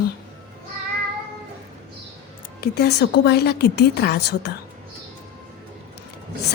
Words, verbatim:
की त्या सखूबाईला किती त्रास होता.